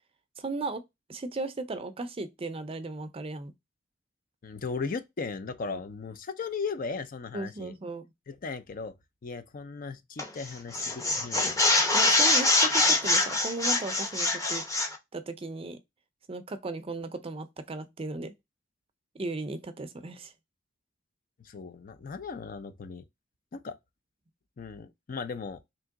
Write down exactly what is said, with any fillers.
そんなお主張してたらおかしいっていうのは誰でもわかるやん。うん、で、俺言ってん。だから、もう社長に言えばええやん、そんなそうそう話。そう。言ったんやけど、いや、こんなちっちゃい話できひんとか。いや、それ言っとくことでさ、今後またおかしなこと言ったときに、その過去にこんなこともあったからっていうので、有利に立てそうやし。そう、な、なんやろな、あの子に。なんか、うん、まあでも、